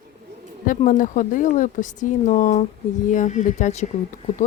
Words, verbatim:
Де б ми не ходили, постійно є дитячі куточки.